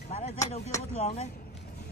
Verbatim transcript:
Bạn ơi, dây đầu kia có thừa không đấy?